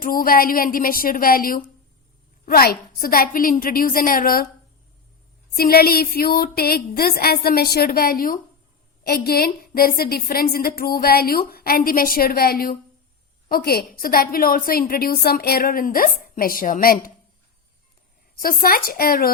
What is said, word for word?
true value and the measured value? Right. So that will introduce an error. Similarly, if you take this as the measured value, again there is a difference in the true value and the measured value. Okay. So that will also introduce some error in this measurement. So such error